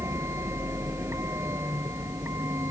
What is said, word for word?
(no speech)